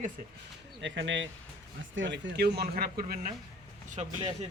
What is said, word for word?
ঠিক আছে, এখানে কেউ মন খারাপ করবেন না, সবগুলো আছে।